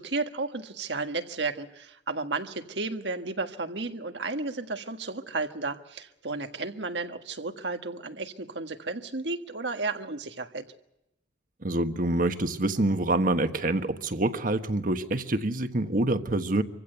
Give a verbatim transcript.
Diskutiert auch in sozialen Netzwerken, aber manche Themen werden lieber vermieden und einige sind da schon zurückhaltender. Woran erkennt man denn, ob Zurückhaltung an echten Konsequenzen liegt oder eher an Unsicherheit? Also du möchtest wissen, woran man erkennt, ob Zurückhaltung durch echte Risiken oder persönliche